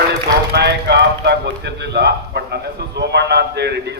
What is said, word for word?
ಸೋಮಣ್ಣ ಕಾಮದಾಗ ಗೊತ್ತಿರ್ಲಿಲ್ಲ. ಬಟ್ ನನ್ನ ಹೆಸರು ಸೋಮಣ್ಣ ಅಂತ ಹೇಳಿ ಡಿ